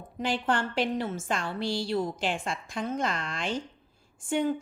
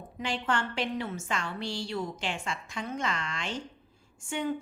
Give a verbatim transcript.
ในความเป็นหนุ่มสาวมีอยู่แก่สัตว์ทั้งหลายซึ่ง